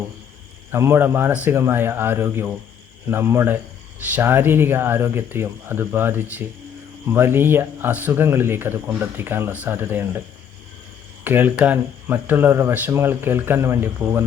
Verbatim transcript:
നമ്മുടെ മാനസികമായ ആരോഗ്യവും നമ്മുടെ ശാരീരിക ആരോഗ്യത്തെയും അത് ബാധിച്ച് വലിയ അസുഖങ്ങളിലേക്ക് അത് കൊണ്ടെത്തിക്കാനുള്ള സാധ്യതയുണ്ട്. കേൾക്കാൻ മറ്റുള്ളവരുടെ വിഷമങ്ങൾ കേൾക്കാൻ വേണ്ടി പോകുന്ന